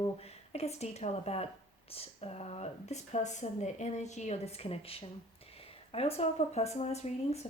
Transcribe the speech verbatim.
more, I guess, detail about uh, this person, their energy, or this connection. I also offer personalized readings, so